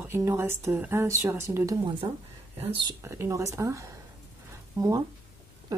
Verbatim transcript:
il nous reste un sur racine de deux moins un, et un, il nous reste un moins